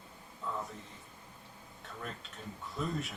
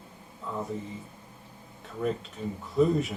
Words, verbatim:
are the correct conclusion